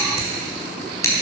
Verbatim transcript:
(no speech)